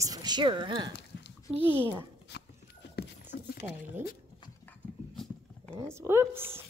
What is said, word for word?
For sure, huh? Yeah. Bailey. Yes, whoops.